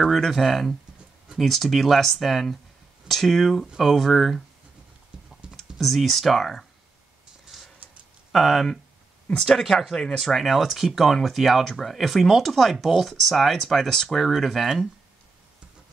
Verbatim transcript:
root of n needs to be less than two over z star. Um, instead of calculating this right now, let's keep going with the algebra. If we multiply both sides by the square root of n,